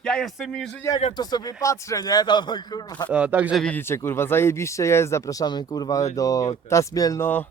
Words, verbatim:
Ja jestem inżynierem, to sobie patrzę, nie? No, kurwa. O, także widzicie, kurwa, zajebiście jest, zapraszamy, kurwa, do Tasmielno.